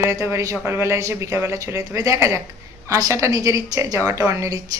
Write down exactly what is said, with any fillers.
যেতে পারি, সকালবেলা এসে বিকালবেলা চলে যেতে পারি, দেখা যাক। আসাটা নিজের ইচ্ছে, যাওয়াটা অন্যের ইচ্ছে।